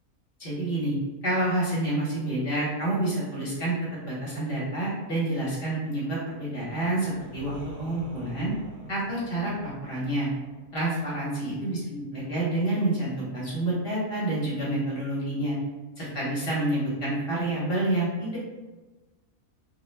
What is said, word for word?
Jadi gini, kalau hasilnya masih beda, kamu bisa tuliskan keterbatasan data dan jelaskan penyebab perbedaan seperti waktu pengumpulan atau cara pelaporannya. Transparansi itu bisa dijaga dengan mencantumkan sumber data dan juga metodologinya, serta bisa menyebutkan variabel yang tidak